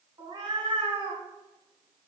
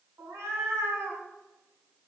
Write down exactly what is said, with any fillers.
(no speech)